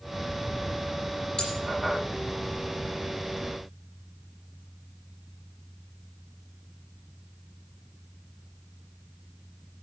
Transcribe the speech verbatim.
(no speech)